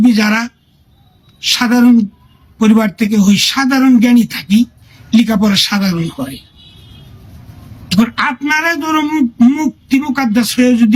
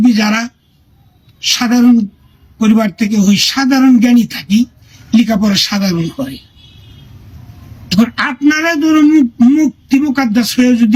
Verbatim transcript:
যারা সাধারণ পরিবার থেকে হই, সাধারণ জ্ঞানী থাকি, লেখাপড়া সাধারণ হয়। এখন আপনারা ধরো মুক্তি মুকাদ্দাস হয়ে যদি